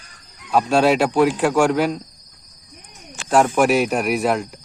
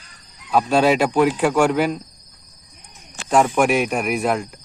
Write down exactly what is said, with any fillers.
আপনারা এটা পরীক্ষা করবেন, তারপরে এটা রেজাল্ট